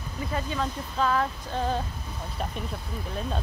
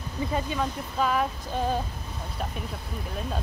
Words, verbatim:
Mich hat jemand gefragt, äh, ich darf hier nicht auf diesem Geländer